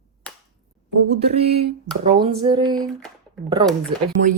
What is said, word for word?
пудри, бронзери, бронзи. Мої